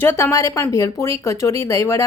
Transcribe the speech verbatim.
જો તમારે પણ ભેળપૂરી, કચોરી, દહીંવડા